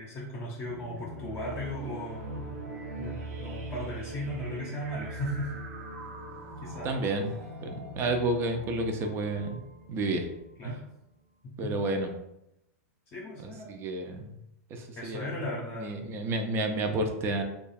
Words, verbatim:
Ser conocido como por tu barrio o un par de vecinos no es lo que sea malo. Quizás. También, algo que, con lo que se puede vivir. Claro. Pero bueno, sí, pues, así que eso eso sería era la verdad. mi, mi, mi, mi- mi aporte a,